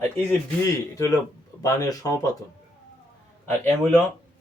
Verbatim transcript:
আর এই যে ভি এটা হলো বানের সমাপতন, আর এম হলো